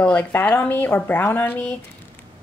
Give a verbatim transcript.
like that on me or brown on me.